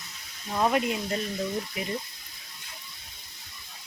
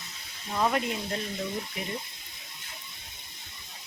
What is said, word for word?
ஆவடியந்தல் இந்த ஊர் பேர்.